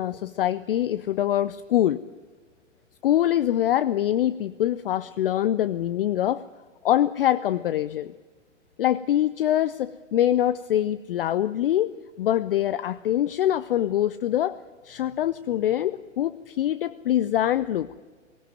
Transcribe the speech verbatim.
uh, society, if you talk about school, school is where many people first learn the meaning of unfair comparison. Like teachers may not say it loudly, but their attention often goes to the certain student who fit a pleasant look,